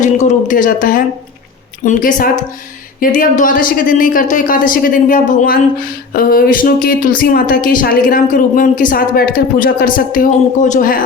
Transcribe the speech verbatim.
जिनको रोक दिया जाता है उनके साथ। यदि आप द्वादशी के दिन नहीं करते, एकादशी के दिन भी आप भगवान विष्णु की तुलसी माता की शालिग्राम के रूप में उनके साथ बैठकर पूजा कर सकते हो। उनको जो है